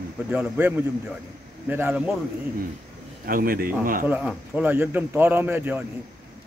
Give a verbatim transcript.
बड्याला बे मुजुम दिवानी मेरा ला मोरनी आग में दे हाँ थोड़ा हाँ थोड़ा एकदम तोड़ा में दिवानी